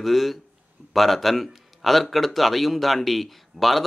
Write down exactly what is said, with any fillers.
இது பரதன். அதற்கடுத்து அதையும் தாண்டி பரத